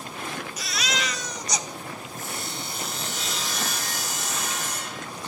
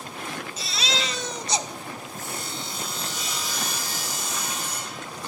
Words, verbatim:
(no speech)